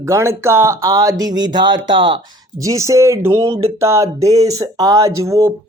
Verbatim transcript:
गण का आदि विधाता, जिसे ढूंढता देश आज वो